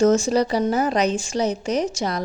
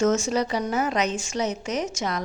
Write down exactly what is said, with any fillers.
దోశలో కన్నా రైస్లో అయితే చాలా